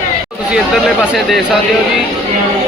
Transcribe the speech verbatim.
ਤੁਸੀਂ ਇੱਧਰਲੇ ਪਾਸੇ ਦੇਖ ਸਕਦੇ ਹੋ ਜੀ